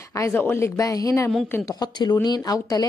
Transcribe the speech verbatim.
عايزه اقول لك بقى هنا ممكن تحطي لونين او ثلاثه